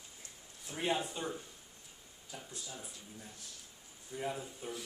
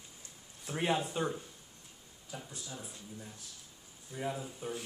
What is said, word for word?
Three out of thirty. ten percent of UMass. Three out of thirty.